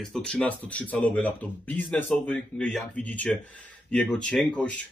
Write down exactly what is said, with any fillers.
Jest to trzynastotrzycalowy laptop biznesowy. Jak widzicie, jego cienkość